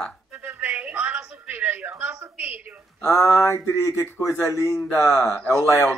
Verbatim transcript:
Tudo bem? Olha nosso filho aí, ó. Nosso filho. Ai, Drica, que coisa linda. É o Léo.